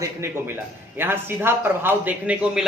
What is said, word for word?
देखने को मिला। यहाँ सीधा प्रभाव देखने को मिला।